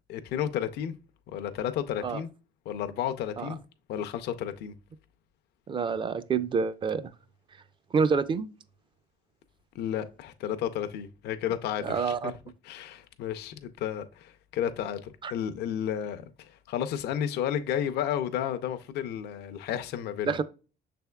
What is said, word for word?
اتنين وتلاتين ولا تلاتة اه. وتلاتين ولا أربعة وتلاتين اه. ولا خمسة وتلاتين؟ لا لا اكيد آه، اتنين وتلاتين. لا، تلاتة وتلاتين. هي كده تعادل. آه. ماشي انت. كده تعادل. ال ال خلاص اسألني السؤال الجاي بقى، وده ده المفروض ال- اللي هيحسم ما بيننا. داخل